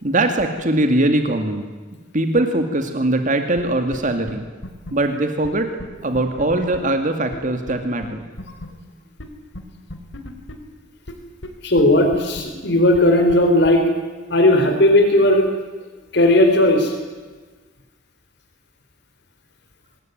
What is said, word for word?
That's actually really common. People focus on the title or the salary, but they forget about all the other factors that matter. So, what's your current job like? Are you happy with your career choice?